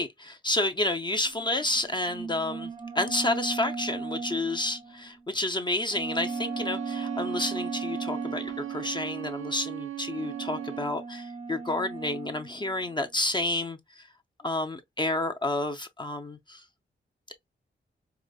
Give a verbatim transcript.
So, you know, usefulness and um and satisfaction, which is which is amazing. And I think, you know, I'm listening to you talk about your crocheting, then I'm listening to you talk about your gardening, and I'm hearing that same um air of um